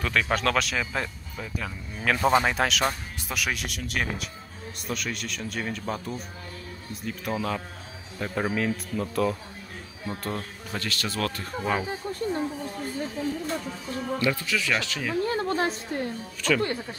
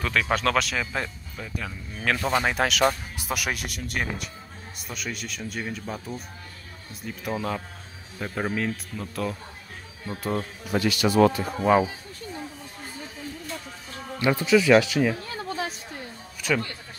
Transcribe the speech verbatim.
Tutaj patrz, no właśnie pe, pe, ten, miętowa najtańsza sto sześćdziesiąt dziewięć. sto sześćdziesiąt dziewięć batów. Z Liptona Peppermint, no to no to dwadzieścia złotych. Wow. No ale to przecież wziąłeś, czy nie? Nie, no bo dać w tym. W czym?